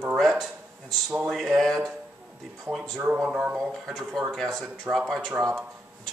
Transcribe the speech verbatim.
burette and slowly add the zero point zero one normal hydrochloric acid drop by drop